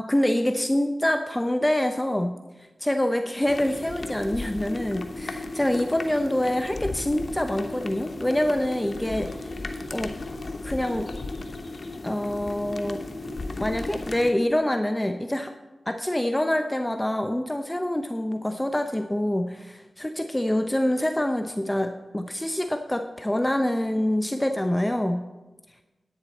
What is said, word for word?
근데 이게 진짜 방대해서 제가 왜 계획을 세우지 않냐면은 제가 이번 연도에 할 게 진짜 많거든요. 왜냐면은 이게 어 그냥 어 만약에 내일 일어나면은 이제 하, 아침에 일어날 때마다 엄청 새로운 정보가 쏟아지고 솔직히 요즘 세상은 진짜 막 시시각각 변하는 시대잖아요.